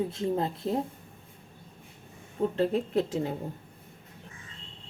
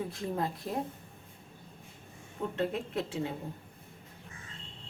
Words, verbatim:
ঘি মাখিয়ে পুরটাকে কেটে নেব।